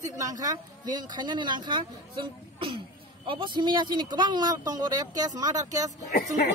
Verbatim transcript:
Nangka, dengan kanya nangka, sung, opos himiya sini kebang mal tonggo rep case, murder case,